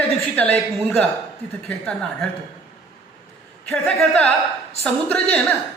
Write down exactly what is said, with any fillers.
त्या दिवशी त्याला एक मुलगा तिथं खेळताना आढळतो. खेळता खेळता समुद्र जे आहे ना